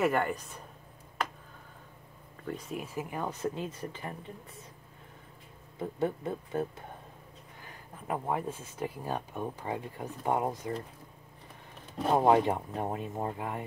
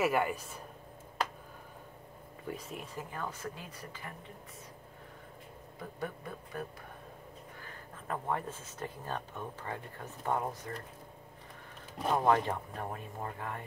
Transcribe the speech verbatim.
Hey guys, do we see anything else that needs attendance? Boop, boop, boop, boop. I don't know why this is sticking up. Oh, probably because the bottles are... Oh, I don't know anymore, guys.